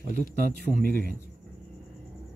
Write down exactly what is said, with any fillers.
Olha o tanto de formiga, gente.